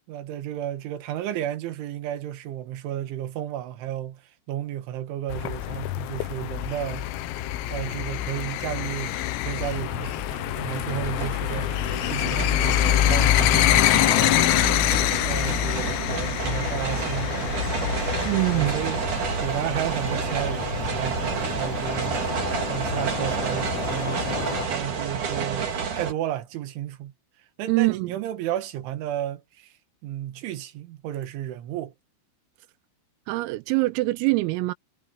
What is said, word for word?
呃的这个这个塔勒格连就是应该就是我们说的这个蜂王，还有龙女和他哥哥的这个兄弟，就是龙的呃这个可以驾驭可以驾驭不死，然后最后也就是一起把这个当成这个呃这个大家心里所以嗯，里边还有很多其他人，还有还有这个像沙克，还有普京的这个，但是就太多了，记不清楚。那那你你有嗯。没有比较喜欢的嗯剧情或者是人物？啊，就这个剧里面嘛。